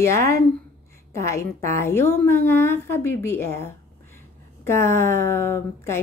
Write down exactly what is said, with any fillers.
Yan, kain tayo mga ka-B B L. Ka, kain